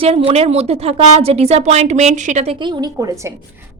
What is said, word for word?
নিজের মনের মধ্যে থাকা যে ডিসঅ্যাপয়েন্টমেন্ট সেটা থেকেই উনি করেছেন।